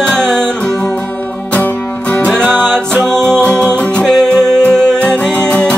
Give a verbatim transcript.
animal that I don't care anymore.